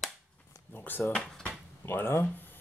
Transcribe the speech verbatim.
Donc ça, voilà.